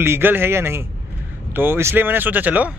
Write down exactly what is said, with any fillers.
Legal है या नहीं। तो इसलिए मैंने सोचा चलो